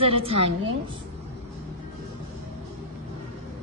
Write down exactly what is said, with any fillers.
These are the timings.